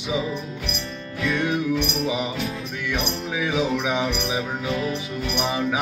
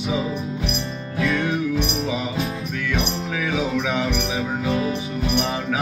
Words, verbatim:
So you are the only Lord I'll ever know, so I'll not